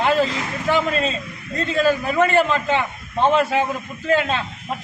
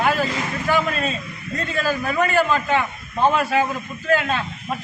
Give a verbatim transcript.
ಹಾಗೆ ಈ ಚಿಂತಾಮಣಿನಿ ಬೀದಿಗಳಲ್ಲಿ ಮೆರವಣಿಗೆ ಮಾಡ್ತಾ ಬಾಬಾ ಸಾಹೇಬರ ಪುತ್ಥಳಿಯನ್ನು